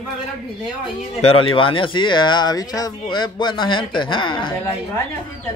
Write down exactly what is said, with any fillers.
Va a ver el video ahí de... Pero Livania sí, esa bicha es buena gente. De la Livania sí te